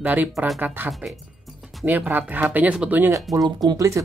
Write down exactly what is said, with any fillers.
dari perangkat H P. Ini H P-nya sebetulnya nggak belum komplit